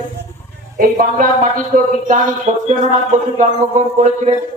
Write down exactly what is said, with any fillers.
এই বাংলার মাটিতে বিজ্ঞানী সত্যেন্দ্রনাথ বসু জন্মগ্রহণ করেছিলেন।